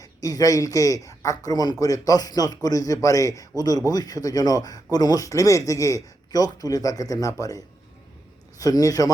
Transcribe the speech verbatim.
ইসরায়েলকে আক্রমণ করে তছনছ করে দিতে পারে, ওদের ভবিষ্যতে যেন কোনো মুসলিমের দিকে চোখ তুলে তাকাতে না পারে। সুন্নি সমাজ